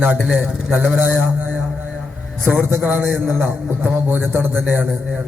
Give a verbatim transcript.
നാട്ടിലെ നല്ലവരായ സുഹൃത്തുക്കളാണ് എന്നുള്ള ഉത്തമ ബോധ്യത്തോടെ തന്നെയാണ്